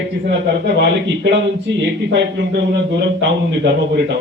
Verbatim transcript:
చేసిన తర్వాత వాళ్ళకి ఇక్కడ నుంచి ఎయిటీ ఫైవ్ కిలోమీటర్ దూరం టౌన్ ఉంది, ధర్మపురి టౌన్.